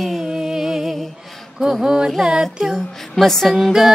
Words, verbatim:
को होला त्यो मसँग